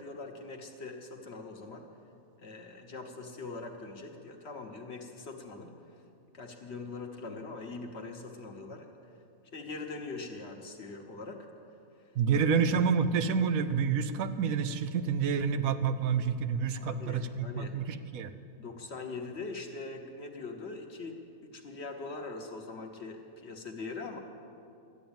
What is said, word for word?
Diyorlar ki Max'te satın al o zaman. E, Jobs da C E O olarak dönecek diyor. Tamam diyor, Max'te satın alır. Kaç milyon dolar hatırlamıyorum ama iyi bir parayı satın alıyorlar. Şey geri dönüyor şey yani C E O olarak. Geri dönüş ama muhteşem oluyor. yüz kat mıydı şirketin değerini batmakla olan bir şirketin yüz katlara çıkmak hani, müthiş bir şey. doksan yedide işte ne diyordu? iki üç milyar dolar arası o zamanki piyasa değeri ama